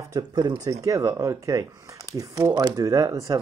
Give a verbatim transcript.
have to put them together. Okay, before I do that, let's have